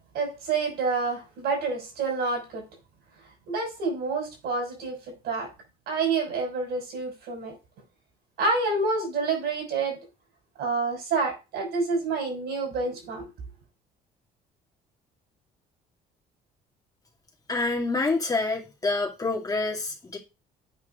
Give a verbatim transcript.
It said, uh, better, still not good. That's the most positive feedback I have ever received from it. I almost deliberated, uh, sad that this is my new benchmark. And mindset, the progress